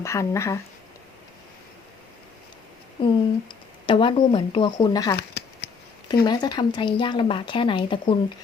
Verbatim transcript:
พันนะคะอืมแต่ว่าดูเหมือนตัวคุณนะคะถึงแม้จะทำใจยากลำบากแค่ไหนแต่คุณ